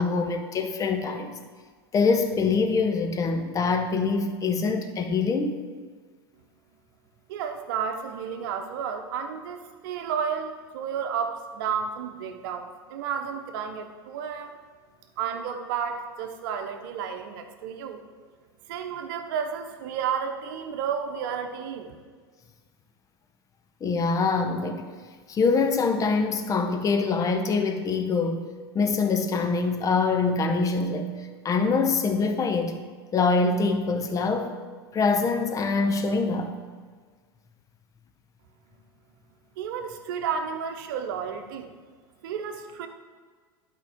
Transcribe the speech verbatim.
home at different times. They just believe you return. That belief isn't a healing. Yes, that's a healing as well. And they stay loyal through your ups, downs, and breakdowns. Imagine crying at two a m and your pet just silently lying next to you. Saying with their presence, we are a team, bro, we are a team. Yeah, like humans sometimes complicate loyalty with ego, misunderstandings, or in conditions. Like animals simplify it. Loyalty equals love, presence, and showing up. Even street animals show loyalty. Feed a street